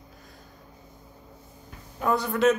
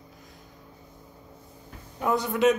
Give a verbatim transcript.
Alles even dit.